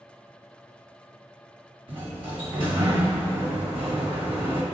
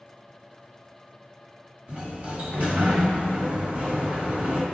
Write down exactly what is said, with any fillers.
Good night.